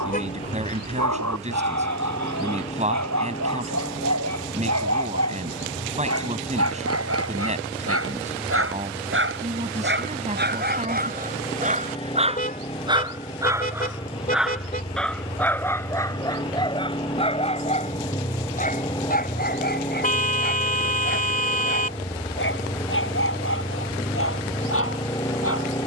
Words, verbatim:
You may declare imperishable distances. You may plot and counterplot, make war and fight to a finish. The net taken for all. You will be sure to have